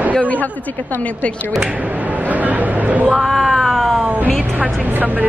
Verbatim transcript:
Yo, we have to take a thumbnail picture. Wow, me touching somebody.